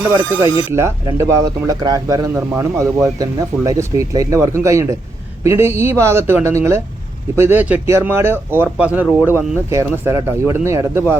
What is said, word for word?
Work കഴിഞ്ഞിട്ടില്ല. രണ്ട് ഭാഗത്തുമുള്ള crash ബാറിൻ്റെ നിർമ്മാണം അതുപോലെ തന്നെ ഫുള്ളായിട്ട് സ്ട്രീറ്റ് ലൈറ്റിൻ്റെ വർക്കും കഴിഞ്ഞിട്ടുണ്ട്. പിന്നീട് ഈ ഭാഗത്ത് കണ്ട നിങ്ങൾ ഇപ്പോൾ ഇത് ചെട്ടിയാർമാട് ഓവർപാസിൻ്റെ റോഡ് വന്ന് കയറുന്ന സ്ഥലം കേട്ടോ. ഇവിടുന്ന് ഇടത് ഭാഗം